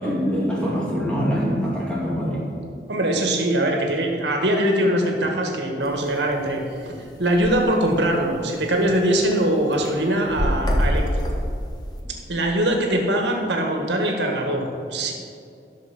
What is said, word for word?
en la zona azul, ¿no? La- aparcando en Madrid. Hombre, eso sí, a ver, que tiene, a día de hoy tiene unas ventajas que no vamos a negar entre la ayuda por comprarlo, si te cambias de diésel o gasolina a, a eléctrico. La ayuda que te pagan para montar el cargador, sí.